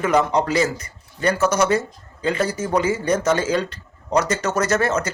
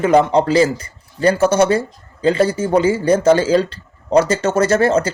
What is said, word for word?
Pendulum of length, length কত হবে? এলটা যদি বলি লেন্থ, তাহলে এল অর্ধেকটা উপরে যাবে, অর্ধেক